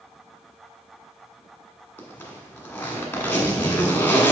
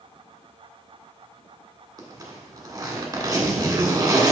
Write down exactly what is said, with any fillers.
(no speech)